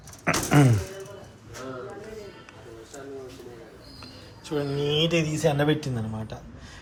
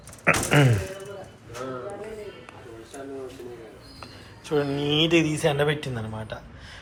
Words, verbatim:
చూడండి నీట్గా తీసి ఎండబెట్టింది అనమాట.